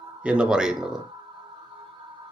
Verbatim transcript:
എന്ന് പറയുന്നത്.